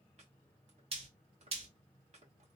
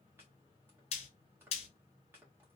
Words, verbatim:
(no speech)